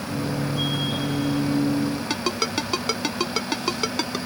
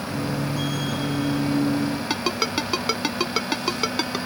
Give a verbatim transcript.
(no speech)